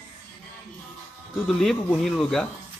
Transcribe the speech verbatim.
Tudo limpo, burrinho no lugar.